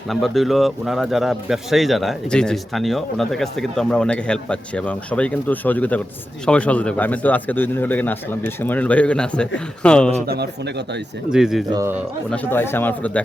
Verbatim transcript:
Number দুই হলো ওনারা যারা ব্যবসায়ী যারা স্থানীয় ওনাদের কাছ থেকে কিন্তু আমরা অনেক হেল্প পাচ্ছি এবং সবাই কিন্তু সহযোগিতা করতেছে। সবাই সহযোগিতা করছে। আমি তো আজকে দুই দিন হলো এখানে আসলাম, বিশেষ করে মনির ভাই এখানে আছে, আমার ফোনে কথা হয়েছে। জি জি জি, ওনার সাথে আইসা আমার ফোনে